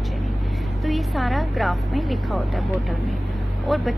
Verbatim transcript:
चलिए, तो ये सारा ग्राफ में लिखा होता है बोतल में। और